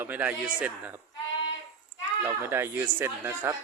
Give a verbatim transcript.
เราไม่ได้ยืดเส้นนะครับเราไม่ได้ยืดเส้นนะครับ